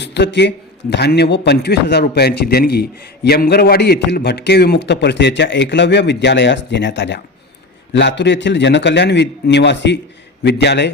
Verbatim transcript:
पुस्तके, धान्य व पंचवीस हजार रुपयांची देणगी यमगरवाडी येथील भटके विमुक्त परिषदेच्या एकलव्य विद्यालयास देण्यात आल्या. लातूर येथील जनकल्याण वि निवासी विद्यालय